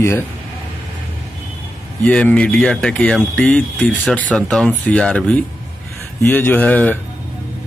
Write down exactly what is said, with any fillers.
है ये MediaTek M T तिरसठ संतावन सी आर बी। ये जो है